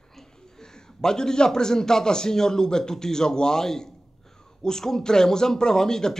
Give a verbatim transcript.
Ma io ti ho presentato al signor Lupe e tutti i suoi guai. Lo scontriamo sempre famiglia